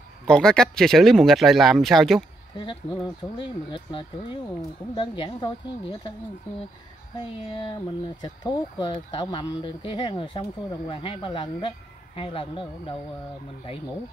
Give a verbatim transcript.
Còn cái cách xử lý mùa nghịch là làm sao chú? Cái cách xử lý mùa nghịch là chủ yếu cũng đơn giản thôi chứ gì hết. Hay mình xịt thuốc rồi tạo mầm đường kia rồi xong xuôi đồng hoàng hai ba lần đó, hai lần đó bắt đầu mình đậy mũ.